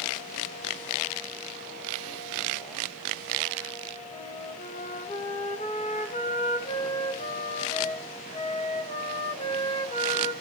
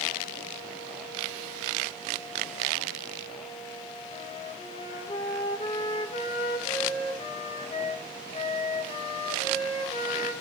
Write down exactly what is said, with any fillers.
(no speech)